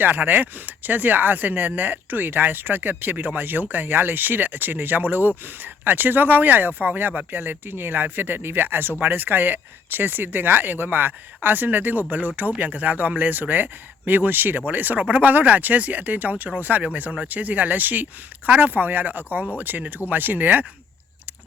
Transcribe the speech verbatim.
ပြထားတယ်ချက်စီအာဆင်နယ်နဲ့တွေ့တိုင်း striker ဖြစ်ပြီးတော့မှရုံးကန်ရလေရှိတဲ့အခြေအနေကြောင့်မလို့အချေစောကောင်းရရောဖောင်ရပါပြန်လဲတည်ငြိမ်လာဖြစ်တဲ့နီးပြအဆိုမာရက်စကရဲ့ Chelsea တင်ကအင်ကွဲမှာအာဆင်နယ်တင်ကိုဘယ်လိုထုံးပြန်ကစားသွားမလဲဆိုတော့မိကွန်းရှိတယ်ဗောလေဆိုတော့ပထမဆုံးဒါ Chelsea အတင်းကြောင်းကျွန်တော်စပြောမယ်ဆိုတော့ Chelsea ကလက်ရှိကားရဖောင်ရတော့အကောင်းဆုံးအခြေအနေတစ်ခုမှရှိနေတယ်